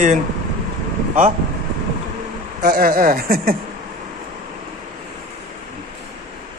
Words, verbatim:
Yun. Ha? Eh, eh, eh.